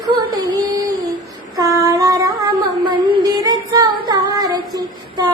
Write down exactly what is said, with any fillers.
काळा राम मंदिर चौदारचे